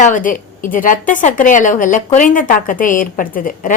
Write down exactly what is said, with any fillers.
அதாவது இது இரத்த சர்க்கரை அளவுகள்ல குறைந்த தாக்கத்தை ஏற்படுத்துது.